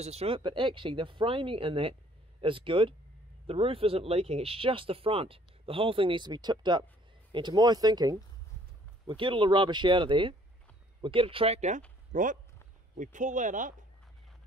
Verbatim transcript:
through it, but actually the framing in that is good. The roof isn't leaking, it's just the front. The whole thing needs to be tipped up. And to my thinking, we get all the rubbish out of there, we get a tractor, right? We pull that up,